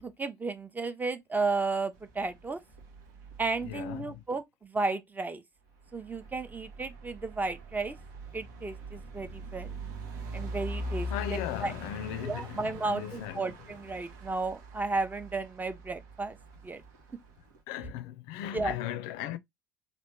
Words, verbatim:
Okay, brinjal with uh, potatoes, and then Yeah. you cook white rice. So you can eat it with the white rice. It tastes very well and very Ah, tasty. Like my, yeah. I mean, yeah, veget- my mouth is exactly. watering right now. I haven't done my breakfast yet. Yeah. I haven't. I